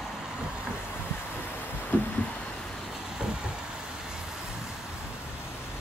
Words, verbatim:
(no speech)